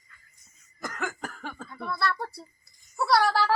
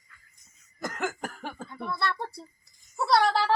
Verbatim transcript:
બાપુ શું કરો બાપા?